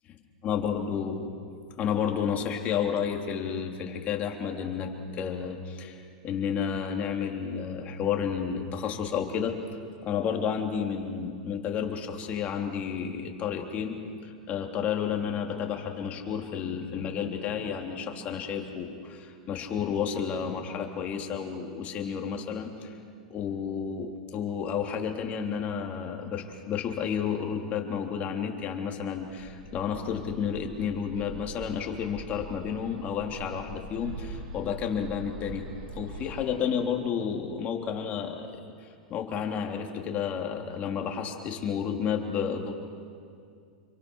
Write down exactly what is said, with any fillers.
أنا برضه أنا برضه نصيحتي أو رأيي في ال في الحكاية دي يا أحمد إنك آه، إننا نعمل آه، حوار التخصُّص أو كده. أنا برضه عندي من من تجاربي الشخصية عندي طريقتين. آآ الطريقة الأولى إن أنا باتابع حد مشهور في ال في المجال بتاعي، يعني شخص أنا شايفه مشهور وواصل لمرحلة كويسة و وsenior مثلًا. و و أو حاجة تانية إن أنا باشوف باشوف أي رو road map موجودة على النت، يعني مثلًا لو أنا اخترت اتنين اتنين road map مثلًا أشوف إيه المشترك ما بينهم أو أمشي على واحدة فيهم وأبقى أكمّل بقى من التانية. وفي حاجة تانية برضه، موقع أنا موقع أنا عرفته كده لمّا بحثت اسمه roadmap